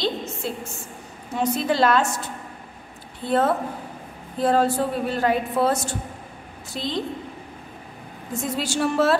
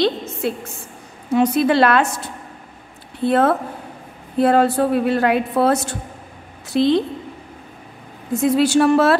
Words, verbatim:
six. Now see the last here. Here also we will write first three. This is which number?